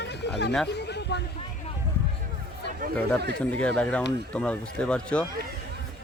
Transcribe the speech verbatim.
আলিনার। তো ওটার পিছন দিকে ব্যাকগ্রাউন্ড তোমরা বুঝতে পারছো।